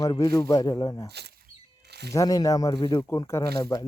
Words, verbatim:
আমার video viral হয় না, জানি না আমার ভিডিও কোন কারণে ভাইরাল